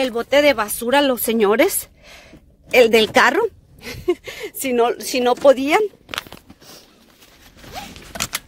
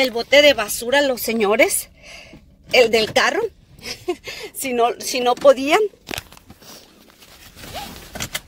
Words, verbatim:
el bote de basura los señores, el del carro, si no, si no podían.